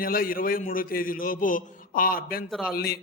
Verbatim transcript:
నెల ఇరవై మూడో తేదీలోపు ఆ అభ్యంతరాల్ని